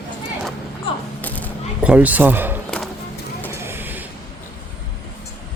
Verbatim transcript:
괄사